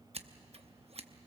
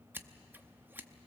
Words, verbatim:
(no speech)